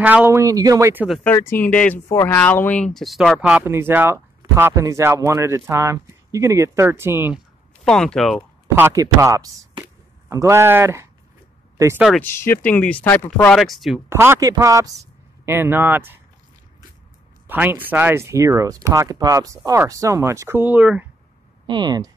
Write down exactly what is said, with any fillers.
Halloween, you're gonna wait till the thirteen days before Halloween to start popping these out, popping these out one at a time. You're gonna get thirteen Funko Pocket Pops. I'm glad they started shifting these type of products to Pocket Pops and not pint-sized heroes. Pocket Pops are so much cooler and